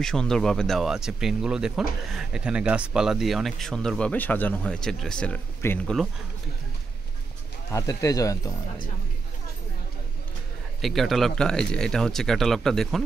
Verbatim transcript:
সুন্দরভাবে দেওয়া আছে প্রিন্টগুলো দেখুন এখানে গাছপালা দিয়ে অনেক সুন্দরভাবে সাজানো হয়েছে ড্রেসের প্রিন্টগুলো হাতেরটাই জয়ন্ত এই ক্যাটালগটা এই যে এটা হচ্ছে ক্যাটালগটা দেখুন